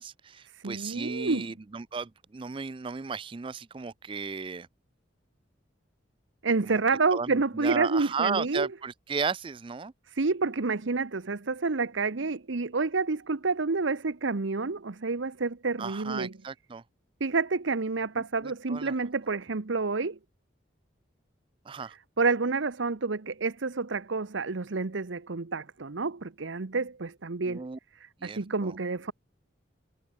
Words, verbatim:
Pues Sí. sí, no, ah, no me no me imagino así como que como que ¿Encerrado, toda que mi no vida pudieras ni ajá, o sea, salir? pues, ¿qué haces, no? Sí, porque imagínate, o sea, estás en la calle y: "Oiga, disculpe, ¿a dónde va ese camión?". O sea, iba a ser Ajá, terrible. exacto. Fíjate que a mí me ha pasado, Tienes toda la simplemente, razón. por ejemplo, hoy Ajá. por alguna razón tuve que esto es otra cosa, los lentes de contacto, ¿no? Porque antes, pues, también, Mm, así como cierto. que de fo